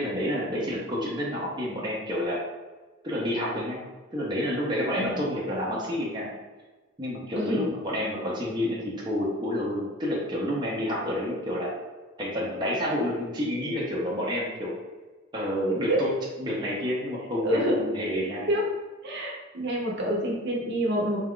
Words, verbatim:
là đấy là đấy chỉ là một câu chuyện rất nhỏ khi bọn em kiểu là tức là đi học rồi nhá, tức là đấy là lúc đấy bọn em đã tốt nghiệp là làm bác sĩ rồi nha, nhưng mà kiểu từ lúc Ừ. mà bọn em mà còn sinh viên ấy thì thôi ôi rồi, tức là kiểu lúc mà em đi học ở đấy kiểu là thành phần đáy xã hội luôn, chị nghĩ là kiểu là bọn em kiểu ờ, được tôn được này kia nhưng mà không nha, không hề nha. Khiếp. Nghe một cậu sinh viên y một một